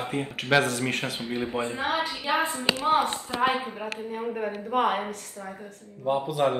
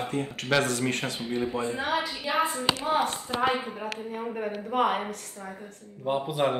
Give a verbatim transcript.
Znači, bez razmišljanja smo bili bolje. Znači, ja sam imala strajku, brate, ne mogu da verujem, dva, ja mislim strajka da sam imala. Dva put zaredom